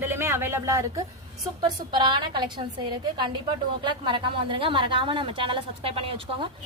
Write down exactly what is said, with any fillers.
இதுலயுமே அவைலபிளா இருக்கு. சூப்பர் சூப்பரான கலெக்ஷன்ஸ் இருக்கு. கண்டிப்பா டூ ஓ கிளாக் மறக்காம வந்துருங்க. மறக்காம நம்ம சேனலை சப்ஸ்கிரைப் பண்ணி வச்சுக்கோங்க.